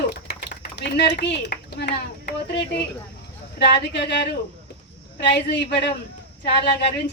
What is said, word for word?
విన్నర్కి మన పోతిరెడ్డి రాధిక గారు ప్రైజ్ ఇవ్వడం చాలా గర్వించ